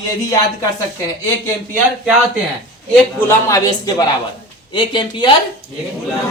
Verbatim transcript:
ये भी याद कर सकते हैं, एक एम्पियर क्या होते हैं, एक कूलम आवेश के बराबर। एक एम्पियर एक कूलम